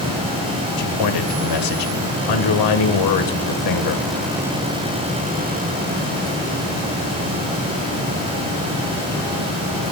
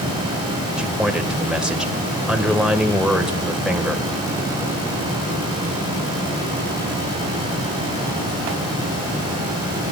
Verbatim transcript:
She pointed to the message, underlining words with a finger.